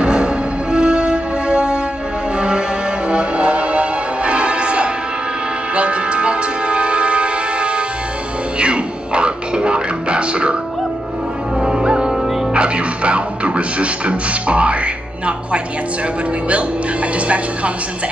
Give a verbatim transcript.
Have you found the Resistance spy? Not quite yet, sir, but we will. I've dispatched reconnaissance